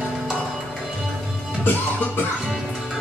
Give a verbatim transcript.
(no speech)